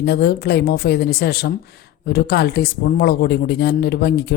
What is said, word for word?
പിന്നെ അത് flame off ചെയ്തതിന് ശേഷം ഒരു കാൽ ടീസ്പൂൺ മുളക് പൊടിയും കൂടി ഞാൻ ഒരു ഭംഗിക്ക്